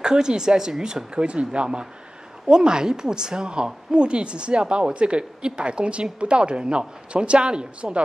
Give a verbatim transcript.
科技实在是愚蠢科技，你知道吗？我买一部车哈，目的只是要把我这个一百公斤不到的人哦，从家里送到